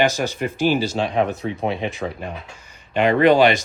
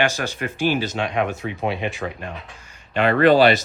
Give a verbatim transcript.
S S fifteen does not have a three-point hitch right now. Now I realize